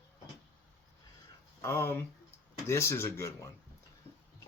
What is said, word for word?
Um, this is a good one.